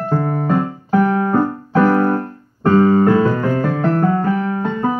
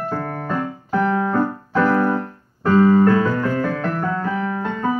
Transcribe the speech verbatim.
(no speech)